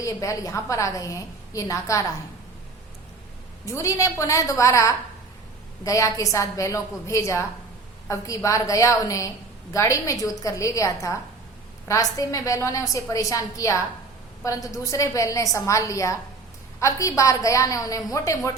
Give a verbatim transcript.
ये बैल यहाँ पर आ गए हैं, ये नाकारा है। जूरी ने पुनः दोबारा गया के साथ बैलों को भेजा। अब की बार गया उन्हें गाड़ी में जोत कर ले गया था। रास्ते में बैलों ने उसे परेशान किया, परंतु दूसरे बैल ने संभाल लिया। अब की बार गया ने उन्हें मोटे मोटे